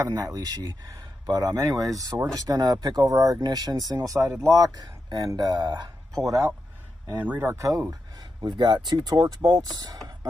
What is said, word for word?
having that leashy. But um, anyways, so we're just gonna pick over our ignition single-sided lock and uh, pull it out and read our code. We've got two Torx bolts